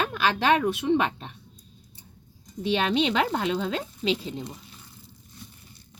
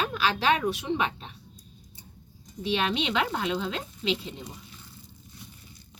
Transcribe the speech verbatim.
আদা রসুন বাটা দিয়ে আমি এবার ভালোভাবে মেখে নেব।